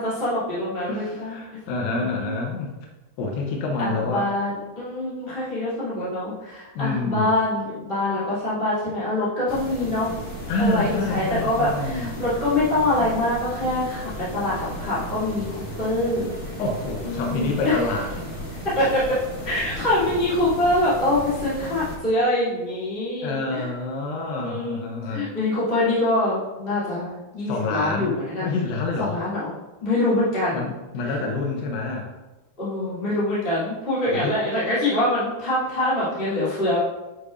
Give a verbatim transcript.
ก็สลบอยู่ตรงนั้นเลยค่ะเออเออเออโอ้แค่คิดก็มันอ่ะแล้วอ่ะบ้านอืมแค่คิดก็สนุกแล้วเนาะอือ่ะบ้ามนบ้านแล้วก็สร้างบ้านใช่ไหมอ่ะรถก็ต้องมีเนาะอ่าเอาไว้ใช่ใช้แต่ก็แบบรถก็ไม่ต้องอะไรมากก็แค่ขับไปตลาดขำๆก็มีคูเปอร์โอ้โหชอบมินิไปตลาดขับมินิคูเปอร์แบบเออไปซื้อผักซื้ออะไรอย่างนี้เอออืมเออเออมินิคูเปอร์นี่ก็น่าจะยี่สิบล้านสองล้านอยู่นะเนี่ยไม่ยี่สิบล้านเลยเหรอสองล้านเหรอไม่รู้เหมือนกัน มันมันแล้วแต่รุ่นใช่ไหมเออไม่รู้เหมือนกันพูดไปโอ้ย งั้นแหละแต่ก็คิดว่ามันถ้าถ้าแบบเงินเหลือเฟือ